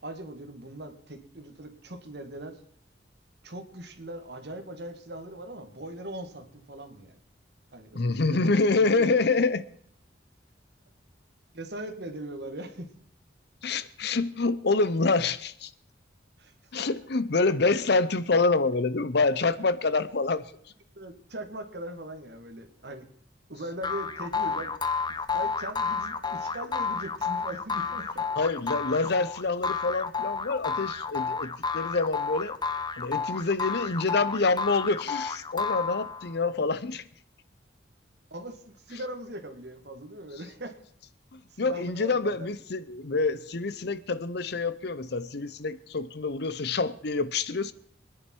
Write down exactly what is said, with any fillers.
Acaba diyorum bunlar teknolojik çok ilerideler. Çok güçlüler. Acayip acayip silahları var ama boyları on santim falan mı yani? Hani cesaret mi edemiyorlar ya? Oğlumlar. Böyle beş santim falan ama böyle değil mi? Bayağı çakmak kadar falan. Çakmak kadar falan ya böyle. Hani uzaylılar böyle tehdit ediyorlar. Hayır kendi gücü işgal mi edeceksin? Hayır la lazer silahları falan filan var. Ateş ed ettikleri zaman böyle hani etimize geliyor inceden bir yanma oluyor. Ona ne yaptın ya falan. Ama sigaramızı yakabiliyor en fazla değil mi böyle? Yok inceden bir sivrisinek tadında şey yapıyor mesela, sivrisinek soktuğunda vuruyorsun şap diye yapıştırıyorsun.